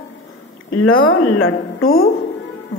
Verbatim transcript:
ल लट्टू